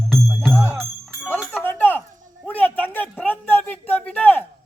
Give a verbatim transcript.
வருத்தம் வேண்டாம். உடைய தங்கை பிறந்த வீட்டை விட